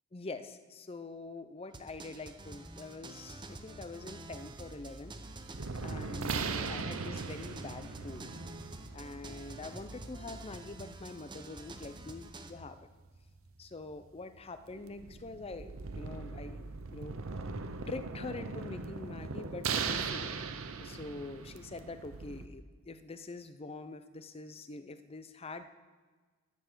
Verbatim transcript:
Yes. So what I did, like, uh, I was, I think I was in tenth or eleventh, and I had this very bad cold, and I wanted to have Maggie, but my mother wouldn't let me to have it. So what happened next was I, you know, I, you know, tricked her into making Maggie, but with a soup. So she said that okay, if this is warm, if this is, if this had